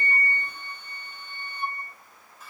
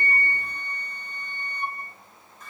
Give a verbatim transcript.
(no speech)